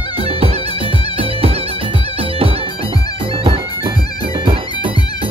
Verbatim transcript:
(no speech)